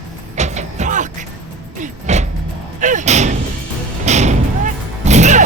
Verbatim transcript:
Fuck!